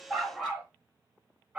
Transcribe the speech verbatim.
(no speech)